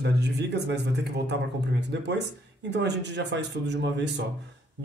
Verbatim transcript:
de vigas, mas vai ter que voltar para comprimento depois, então a gente já faz tudo de uma vez só.